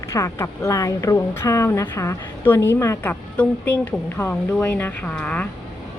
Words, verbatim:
ค่ะกับลายรวงข้าวนะคะตัวนี้มากับตุ้งติ้งถุงทองด้วยนะคะ